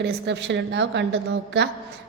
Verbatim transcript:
ഡിസ്ക്രിപ്ഷനിലുണ്ടാവും, കണ്ടു നോക്കുക.